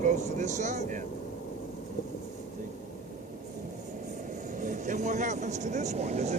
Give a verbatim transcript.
Goes to this side? Yeah. See? And what happens to this one? Does it